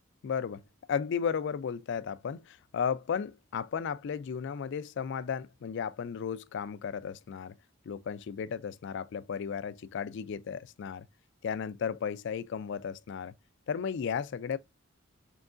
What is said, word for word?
बरोबर. अगदी बरोबर बोलतायत आपण. अ, पण आपण आपल्या जीवनामध्ये समाधान म्हणजे आपण रोज काम करत असणार, लोकांशी भेटत असणार, आपल्या परिवाराची काळजी घेत असणार, त्यानंतर पैसाही कमवत असणार. तर मग या सगळ्या